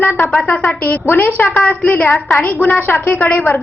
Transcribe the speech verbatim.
तपासासाठी गुन्हे शाखा असलेल्या स्थानिक गुन्हा शाखेकडे वर्ग